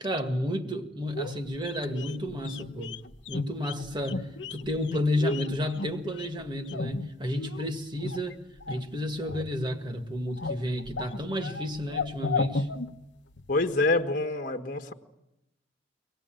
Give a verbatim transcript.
Cara, muito, mu- assim, de verdade, muito massa, pô. Muito massa essa, tu ter um planejamento, já ter um planejamento, né? A gente precisa, a gente precisa se organizar, cara, pro mundo que vem aí, que tá tão mais difícil, né, ultimamente. Pois é, é bom, é bom